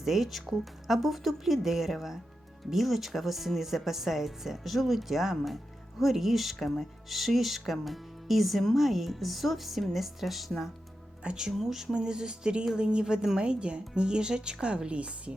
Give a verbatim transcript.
гніздечку або в дуплі дерева. Білочка восени запасається жолудями, горішками, шишками, і зима їй зовсім не страшна. А чому ж ми не зустріли ні ведмедя, ні їжачка в лісі?